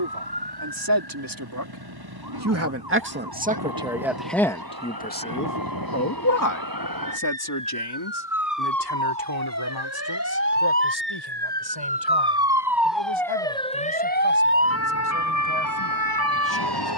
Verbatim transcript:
and said to Mister Brooke, "You have an excellent secretary at hand, you perceive." "Oh, why?" said Sir James, in a tender tone of remonstrance. Brooke was speaking at the same time, but it was evident that Mister Casaubon was observing Dorothea, and she was